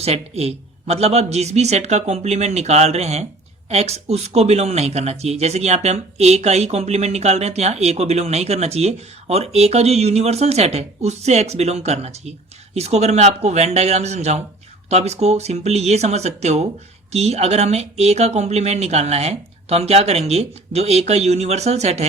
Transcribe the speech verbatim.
Set ए, मतलब आप जिस भी सेट का कॉम्प्लीमेंट निकाल रहे हैं x उसको बिलोंग नहीं करना चाहिए। जैसे कि यहाँ पे हम a का ही कॉम्प्लीमेंट निकाल रहे हैं तो यहाँ a को बिलोंग नहीं करना चाहिए और a का जो यूनिवर्सल सेट है उससे x बिलोंग करना चाहिए। इसको अगर मैं आपको वेन डायग्राम से समझाऊं तो आप इसको सिंपली ये समझ सकते हो कि अगर हमें a का कॉम्प्लीमेंट निकालना है तो हम क्या करेंगे, जो a का यूनिवर्सल सेट है